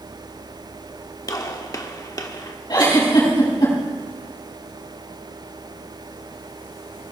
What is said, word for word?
(no speech)